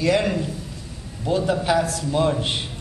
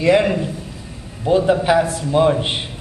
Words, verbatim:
In the end, both the paths merge